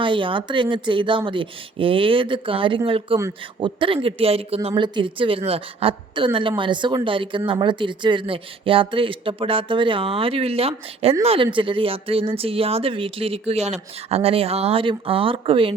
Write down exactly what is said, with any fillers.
യാത്ര അങ്ങ് ചെയ്താൽ മതി. ഏത് കാര്യങ്ങൾക്കും ഉത്തരം കിട്ടിയായിരിക്കും നമ്മൾ തിരിച്ചു വരുന്നത്. അത്ര നല്ല മനസ്സുകൊണ്ടായിരിക്കും നമ്മൾ തിരിച്ചു വരുന്നത്. യാത്ര ഇഷ്ടപ്പെടാത്തവരാരുമില്ല. എന്നാലും ചിലർ യാത്രയൊന്നും ചെയ്യാതെ വീട്ടിലിരിക്കുകയാണ്. അങ്ങനെ ആരും ആർക്കു വേണ്ടി